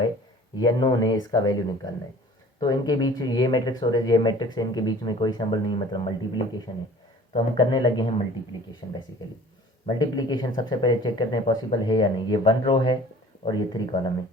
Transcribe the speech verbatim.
है या नोन है, इसका वैल्यू निकालना है। तो इनके बीच ये मैट्रिक्स और ये मैट्रिक्स है, इनके बीच में कोई सिंबल नहीं, मतलब मल्टीप्लिकेशन है। तो हम करने लगे हैं मल्टीप्लिकेशन। बेसिकली मल्टीप्लिकेशन सबसे पहले चेक करते हैं पॉसिबल है या नहीं। ये वन रो है और ये थ्री कॉलम है,